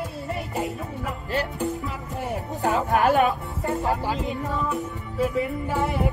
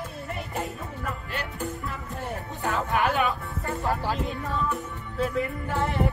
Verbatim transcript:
ในใจนุ่มนอกเด็กมักแม่ผู้สาวขาหลอกจะสอนยินนอกเป็นได้